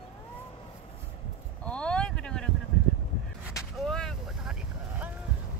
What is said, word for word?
어이 그래 그래 그래 그래. 어이구 다리가.